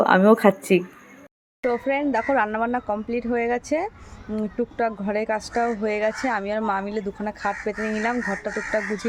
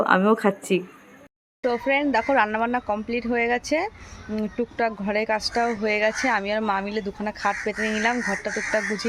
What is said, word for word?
আমিও খাচ্ছি। তো ফ্রেন্ড দেখো রান্নাবান্না কমপ্লিট হয়ে গেছে, টুকটাক ঘরের কাজটাও হয়ে গেছে। আমি আর মা মিলে দুখানা খাট পেতে নিলাম, ঘরটা টুকটাক গুছিয়ে